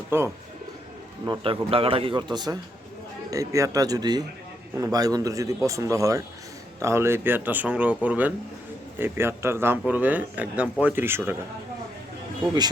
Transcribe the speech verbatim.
তো নোটটা খুব ডাকাডাকি করতেছে। এই পেয়ারটা যদি কোনো ভাই বন্ধুর যদি পছন্দ হয় তাহলে এই পেয়ারটা সংগ্রহ করবেন। এই পেয়ারটার দাম পড়বে একদম পঁয়ত্রিশশো টাকা। খুবই